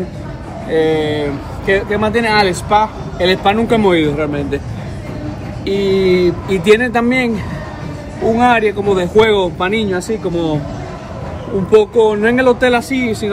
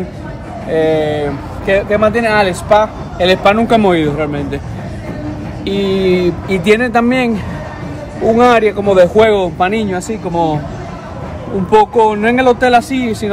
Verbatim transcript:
eh, que, que mantiene al spa. El spa nunca hemos ido realmente. Y, y tiene también un área como de juego para niños, así como un poco, no en el hotel así, sino